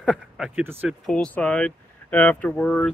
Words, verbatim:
I get to sit poolside afterwards.